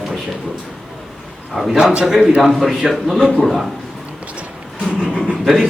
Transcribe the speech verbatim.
ಪರಿಷತ್ತು. ಆ ವಿಧಾನಸಭೆ ವಿಧಾನ ಪರಿಷತ್ನಲ್ಲೂ ಕೂಡ ದಲಿತ